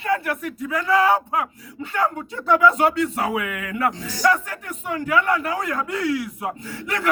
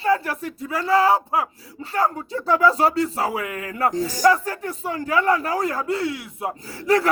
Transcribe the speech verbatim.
mhlanje sidibelapha mhlawumbe uThixo bezobiza wena esithi sondela nawe uyabizwa